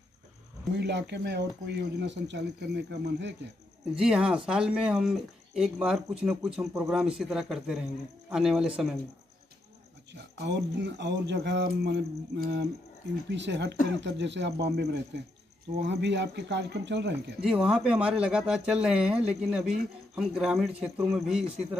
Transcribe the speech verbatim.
इलाके में और कोई योजना संचालित करने का मन है क्या? जी हाँ, साल में हम एक बार कुछ न कुछ हम प्रोग्राम इसी तरह करते रहेंगे आने वाले समय में। अच्छा, और और जगह मतलब यूपी से हट कर इधर जैसे आप बॉम्बे में रहते हैं तो वहाँ भी आपके कार्यक्रम चल रहे हैं क्या? जी, वहाँ पे हमारे लगातार चल रहे हैं, लेकिन अभी हम ग्रामीण क्षेत्रों में भी इसी तरह